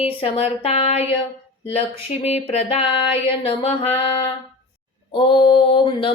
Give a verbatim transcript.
समर्थाय लक्ष्मीप्रदाय नमः। ओम नमः